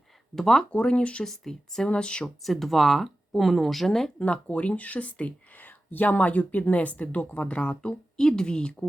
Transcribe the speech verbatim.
два корені з шести. Це у нас що? Це два помножене на корінь з шести. Я маю піднести до квадрату і двійку